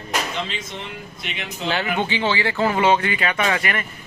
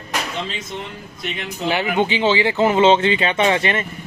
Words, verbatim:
Coming ਸੂਨ chicken. ਲੈ ਵੀ booking ਹੋ ਗਈ, ਦੇਖੋ ਹੁਣ ਵਲੌਗ 'ਚ ਵੀ ਕਹਿਤਾ ਚਾਚੇ ਨੇ